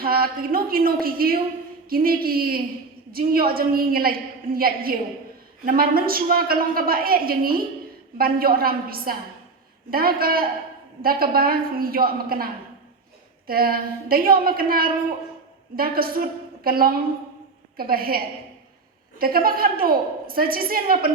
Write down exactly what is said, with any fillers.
ha kino kino ki yu kini ki jingyo jangi ngelai penyat yu namar mensua kalong ka bae jangi ban yo ram bisa da ka da ka ba ni yo makana da da yo makanaru da ka sud kalong ka bahe da ka ba khado sa chisen wa